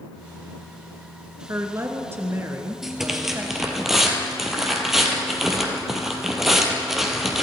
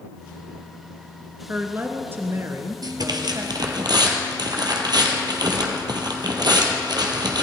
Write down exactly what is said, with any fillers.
Her letter to Mary, section.